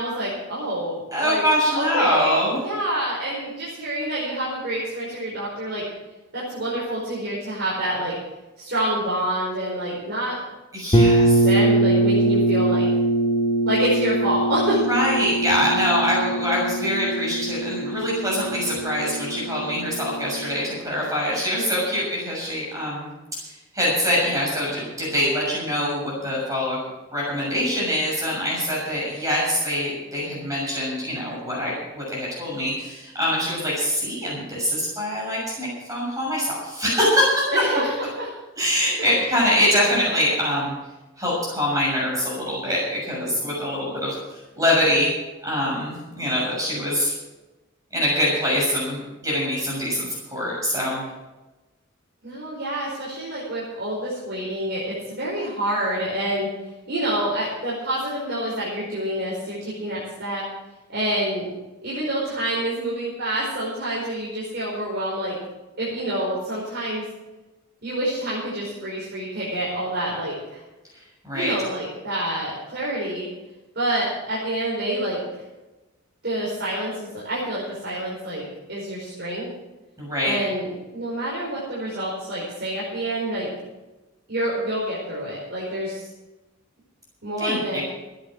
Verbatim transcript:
I was like, "Oh, Oh like, gosh, okay." no. Yeah, and just hearing that you have a great experience with your doctor, like, that's wonderful to hear to have that, like, strong bond and, like, not Yes. them, like, making you feel like like it's your fault. Right, yeah, no, I w I was very appreciative and really pleasantly surprised when she called me herself yesterday to clarify it. She was so cute because she, um, had said, you know, "So did did they let you know what the follow-up recommendation is?" And I said that, yes, they they had mentioned, you know, what I what they had told me. Um, and she was like, "See, and this is why I like to make the phone call myself." It kinda it definitely, um, helped calm my nerves a little bit because with a little bit of levity, um, you know, that she was in a good place and giving me some decent support, so No, yeah, especially, like, with all this waiting, it it's very hard, and, you know, uh, the positive note is that you're doing this, you're taking that step, and even though time is moving fast, sometimes you just get overwhelmed, like, if you know, sometimes you wish time could just freeze for you to get all that, like, you know, Right. like, that clarity, but at the end of the day, like, the silence is I feel like the silence, like, is your strength, Right. and no matter what the results, like, say at the end, like, you're you'll get through it, like, there's more Thank you. than